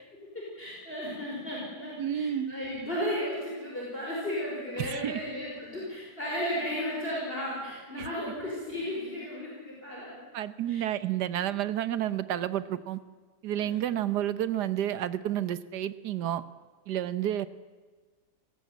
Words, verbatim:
ம். நான் இப்பதான் யோசிச்சுட்டு இருந்தேன். தல சீவுறதுக்கு வேறவே தலையில கை வச்சா நான் நான் எப்படி சீவிக்கிறேன் தல. பார்த்தீங்களா, இந்த நெலமையில தாங்க நம்ம தள்ளப்பட்டுருக்கோம். இதில எங்க நம்மளுக்குன்னு வந்து அதுக்குன்னு அந்த ஸ்ட்ரெய்ட்னிங்கோ, இல்ல வந்து